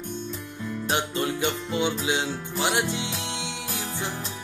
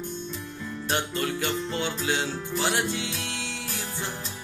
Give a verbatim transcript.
Да только в Портленд воротиться